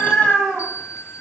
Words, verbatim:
(no speech)